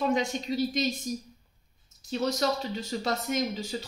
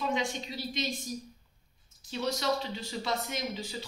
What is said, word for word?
formes d'insécurité ici qui ressortent de ce passé ou de ce